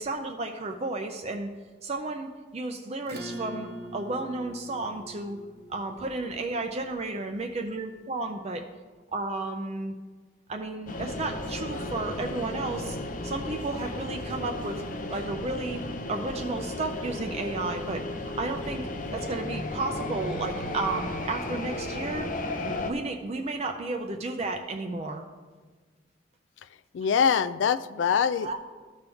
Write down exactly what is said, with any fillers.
sounded like her voice, and someone used lyrics from a well-known song to uh, put in an A I generator and make a new song, but um, I mean, that's not true for everyone else. Some people have really come up with like a really original stuff using A I, but I don't think that's going to be possible. Like um, after next year, we we may not be able to do that anymore. Yeah, that's bad.